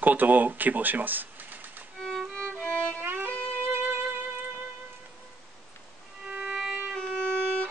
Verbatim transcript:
ことを希望します。